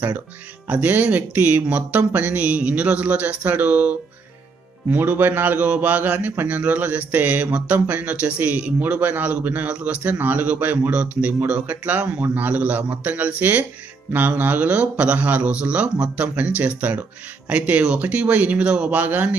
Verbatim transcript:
చేస్తాడు. అదే వ్యక్తి మొత్తం పనిని ఇన్ని రోజుల్లో చేస్తాడు, మూడు బై నాలుగవ భాగాన్ని పన్నెండు రోజుల్లో చేస్తే మొత్తం పనిని వచ్చేసి ఈ మూడు బై నాలుగు భిన్న యువతలకు వస్తే నాలుగు బై మూడు అవుతుంది. మూడు ఒకట్ల మూడు నాలుగుల మొత్తం కలిసి నాలుగు నాలుగులో పదహారు రోజుల్లో మొత్తం పని చేస్తాడు. అయితే ఒకటి బై ఎనిమిదవ భాగాన్ని